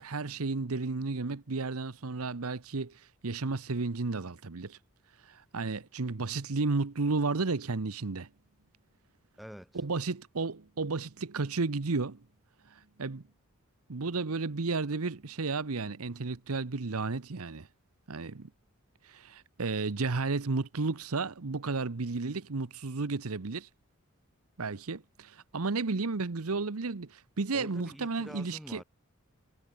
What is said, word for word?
her şeyin derinliğine gömmek bir yerden sonra belki yaşama sevincini de azaltabilir. Hani çünkü basitliğin mutluluğu vardır ya kendi içinde. Evet. O basit o o basitlik kaçıyor gidiyor. E, Bu da böyle bir yerde bir şey abi, yani entelektüel bir lanet yani. Hani e, cehalet mutluluksa bu kadar bilgililik mutsuzluğu getirebilir belki. Ama ne bileyim, güzel olabilir. Bir de Orada bir muhtemelen itirazım ilişki. var.